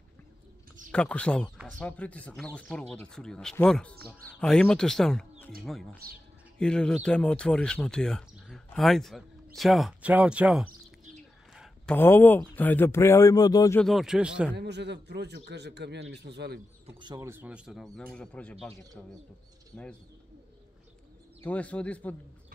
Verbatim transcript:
Kako slabo? Pa slab pritisak, mnogo sporo voda curi. Sporo? A imate stalno? Ima, ima. Ili do teme otvorismo ti ja. Ajde, ćao, ćao, ćao. Pa ovo, daj da prijavimo, dođe do čiste. Ne može da prođu, kaže kamioni, mi smo zvali, pokušavali smo nešto, ne može da prođe bager kao je to. Ne znam. To je sve od ispod